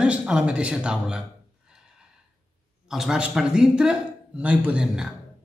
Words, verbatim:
a la mateixa taula. Els bars per dintre no hi podem anar.